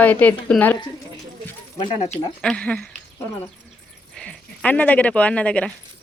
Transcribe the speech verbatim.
అయితే ఎత్తుకున్నారు. అన్న దగ్గర పో, అన్న దగ్గర